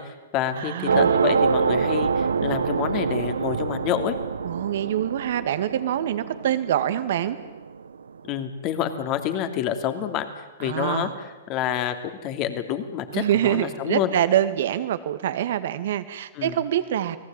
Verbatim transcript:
Và khi thịt lợn như vậy thì mọi người hay làm cái món này để ngồi trong bàn nhậu ấy. Ồ, nghe vui quá ha. Bạn ơi, cái món này nó có tên gọi hông bạn? Ừm, tên gọi của nó chính là thịt lợn sống đó bạn, vì nó À. là cũng thể hiện được đúng bản chất của nó là sống Rất luôn. là đơn giản và cụ thể ha bạn ha. Thế Ừm. không biết là